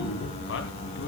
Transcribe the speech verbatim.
one, two,